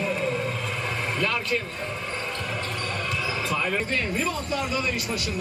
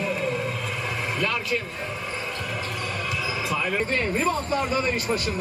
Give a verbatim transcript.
Larkin. Tyler reboundlarda da iş başında.